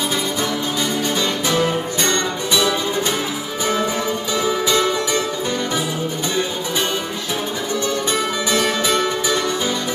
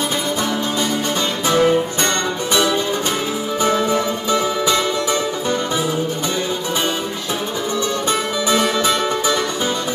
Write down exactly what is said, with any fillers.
(no speech)